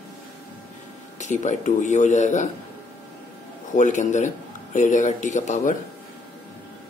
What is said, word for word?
three by two, ये हो जाएगा होल के अंदर है, और ये हो जाएगा टी का पावर